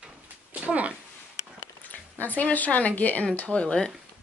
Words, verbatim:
Come on. Now Seamus trying to get in the toilet.